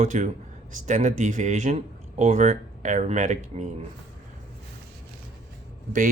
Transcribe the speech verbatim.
go to standard deviation over arithmetic mean. Based